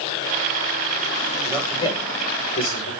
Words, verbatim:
Not today. This is